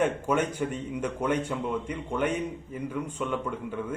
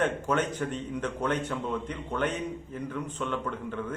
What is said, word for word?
கொலை சதி, இந்த கொலை சம்பவத்தில் கொலையின் என்றும் சொல்லப்படுகின்றது.